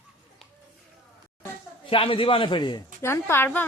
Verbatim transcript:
সে আমি দিবা না ফেরিয়ে জান পারবা